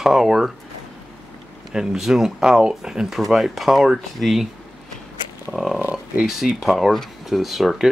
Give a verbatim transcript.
power and zoom out and provide power to the uh, A C power to the circuit.